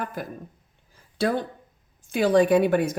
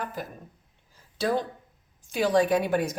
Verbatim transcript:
happen. Don't feel like anybody's